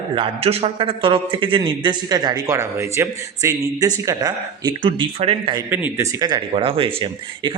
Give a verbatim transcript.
রাজ্য সরকারের তরফ থেকে যে নির্দেশিকা জারি করা হয়েছে সেই নির্দেশিকাটা একটু ডিফারেন্ট টাইপের নির্দেশিকা জারি করা হয়েছে। এখানে